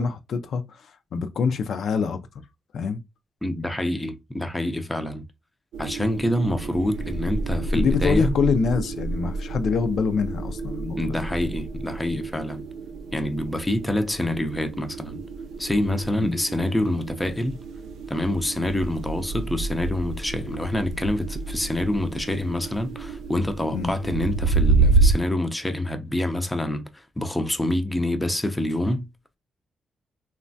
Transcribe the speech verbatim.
انا حطيتها ما بتكونش فعالة اكتر، فاهم؟ ده حقيقي، ده حقيقي فعلا. عشان كده المفروض ان انت في ودي بتواجه البداية. كل الناس، يعني ما فيش حد بياخد باله منها اصلا النقطة ده دي. حقيقي، ده حقيقي فعلا. يعني بيبقى فيه ثلاث سيناريوهات مثلا. سي مثلا السيناريو المتفائل، تمام، والسيناريو المتوسط والسيناريو المتشائم. لو احنا هنتكلم في في السيناريو المتشائم مثلا، وانت مم. توقعت ان انت في ال... في السيناريو المتشائم هتبيع مثلا ب خمسمية جنيه بس في اليوم،